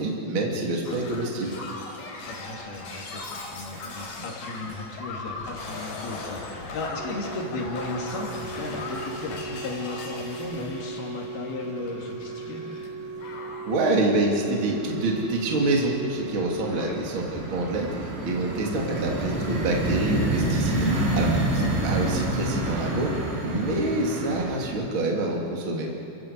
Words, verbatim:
même si le spray est comestible. Alors, est-ce qu'il existe des moyens simples de faire détecter la contamination à la maison, même sans matériel euh, sophistiqué? Ouais, il va exister des kits de détection maison, ce qui ressemble à des sortes de bandelettes, et vont tester en fait la présence de bactéries ou de pesticides. Alors, c'est pas aussi précis qu'un ragot, mais ça rassure quand même avant de consommer.